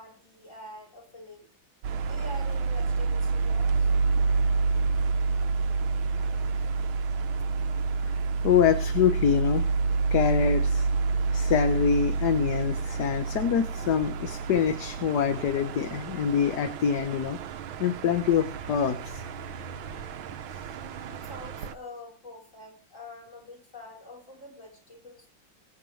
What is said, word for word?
party and a film. Do you have any interesting stories? Oh, absolutely, you know, carrots, celery, onions, and sometimes some spinach whited at the, in the at the end, you know, and plenty of herbs. Sounds uh, perfect. I'm a big fan of a good vegetable soup.